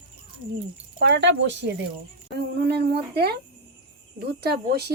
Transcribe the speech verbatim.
কড়াটা বসিয়ে দেব। আমি উনুনের মধ্যে দুধটা বসিয়ে